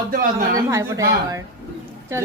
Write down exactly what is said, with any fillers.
ভাই ফোটাই আবার